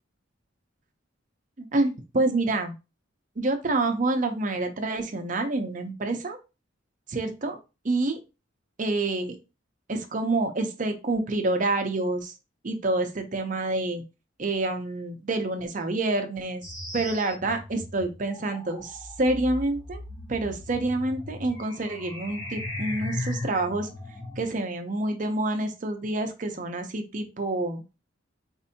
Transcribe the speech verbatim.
Ah, pues mira, yo trabajo de la manera tradicional en una empresa, ¿cierto? Y eh, es como este cumplir horarios y todo este tema de, eh, am, de lunes a viernes, pero la verdad estoy pensando seriamente, pero seriamente en conseguirme un tip- uno de estos trabajos que se ven muy de moda en estos días, que son así tipo